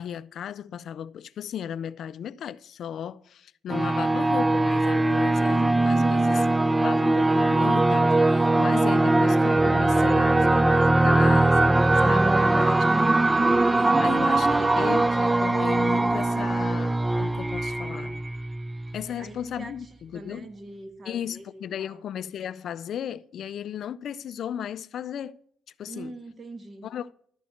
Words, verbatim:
varria a casa, eu passava por tipo assim, era metade, metade, só não lavava roupa, mas algumas algumas vezes lavava um pouco da roupa, mas aí depois que eu comecei a ficar mais em casa, sabe, liberdade pra aí eu acho que eu que tomei muito essa, como que eu posso falar? Essa A responsabilidade, iniciativa, né, entendeu? de Isso, fazer e porque daí eu tal. comecei a fazer e aí ele não precisou mais fazer. Tipo assim, Hum, como eu entendi.